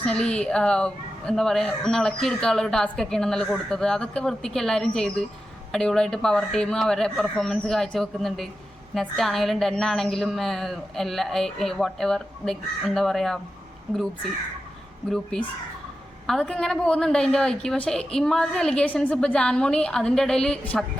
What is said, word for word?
Personally എന്താ പറയുക ഒന്ന് ഇളക്കിയെടുക്കാനുള്ള ഒരു ടാസ്ക്കൊക്കെയാണ് ഇന്നലെ കൊടുത്തത്. അതൊക്കെ വൃത്തിക്ക് എല്ലാവരും ചെയ്ത് അടിപൊളിയായിട്ട് പവർ ടീം അവരുടെ പെർഫോമൻസ് കാഴ്ചവെക്കുന്നുണ്ട്. നെക്സ്റ്റ് ആണെങ്കിലും ഡെൻ ആണെങ്കിലും എല്ലാ വാട്ട് എവർ എന്താ പറയുക ഗ്രൂപ്പ്സ് ഗ്രൂപ്പീസ് അതൊക്കെ ഇങ്ങനെ പോകുന്നുണ്ട് അതിൻ്റെ വഴിക്ക്. പക്ഷേ ഇമാതിരി അലിഗേഷൻസ് ഇപ്പോൾ ജാൻമോണി അതിൻ്റെ ഇടയിൽ ശക്ത